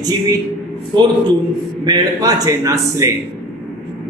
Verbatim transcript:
जिवीत परतून मेळपाचें नासलें.